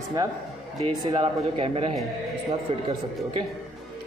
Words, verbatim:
इसमें आप D S L R आपका जो कैमरा है उसमें आप फिट कर सकते हो। ओके,